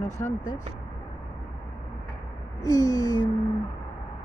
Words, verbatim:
antes y